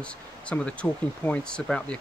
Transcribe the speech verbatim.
some of the talking points about the